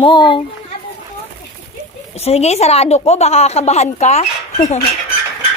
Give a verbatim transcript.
Mo. Sige, sarado ko. Baka kabahan ka.